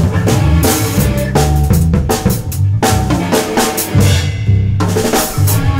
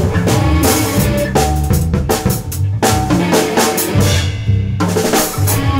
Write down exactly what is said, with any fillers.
(no speech)